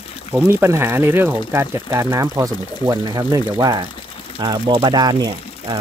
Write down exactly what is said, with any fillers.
ผมมีปัญหาในเรื่องของการจัดการน้ำพอสมควรนะครับเนื่องจากว่าบ่อบาดาลเนี่ย